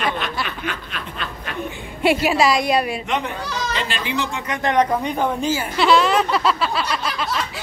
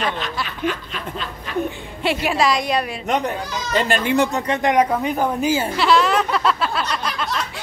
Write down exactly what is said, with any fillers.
Es que andaba ahí a ver. No, en el mismo pacote de la camisa venía.